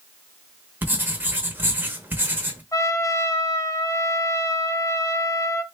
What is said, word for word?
(no speech)